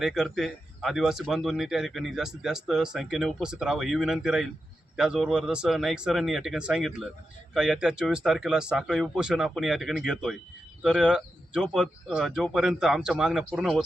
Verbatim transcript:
कार्यकर्ते आदिवासी बंधूंनी त्या ठिकाणी जास्तीत जास्त संख्येने उपस्थित राहावं ही विनंती राहील। त्याचबरोबर जसं नाईक सरांनी या ठिकाणी सांगितलं का येत्या चोवीस तारखेला साखळी उपोषण आपण या ठिकाणी घेतोय, तर जो प जोपर्यंत आमच्या मागण्या पूर्ण होत